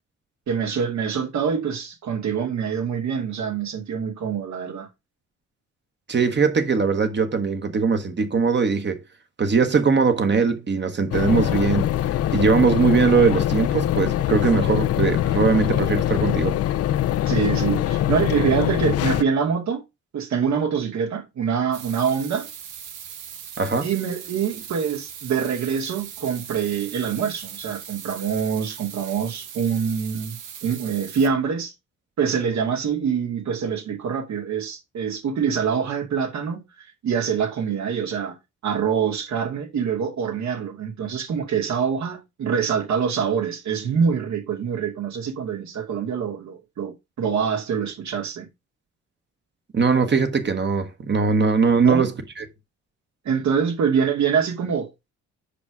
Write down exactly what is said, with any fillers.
que me, suel- me he soltado y pues contigo me ha ido muy bien, o sea, me he sentido muy cómodo, la verdad. Sí, fíjate que la verdad yo también contigo me sentí cómodo y dije, pues si ya estoy cómodo con él y nos entendemos bien y llevamos muy bien lo de los tiempos, pues creo que mejor, eh, probablemente prefiero estar contigo. Sí, sí. No, y fíjate que me fui en la moto, pues tengo una motocicleta, una, una Honda, Ajá. y, me, y pues de regreso compré el almuerzo, o sea, compramos, compramos un, un, eh, fiambres, pues se le llama así y pues te lo explico rápido, es, es utilizar la hoja de plátano y hacer la comida ahí, o sea, arroz, carne y luego hornearlo. Entonces como que esa hoja resalta los sabores, es muy rico, es muy rico. No sé si cuando viniste a Colombia lo, lo, lo probaste o lo escuchaste. No, no, fíjate que no, no, no, no, no lo ¿No? escuché. Entonces, pues viene, viene así como